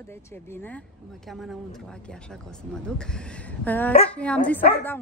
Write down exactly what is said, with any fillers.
Deci e bine, mă cheamă înăuntru Achi, așa că o să mă duc uh, și am zis să vă dau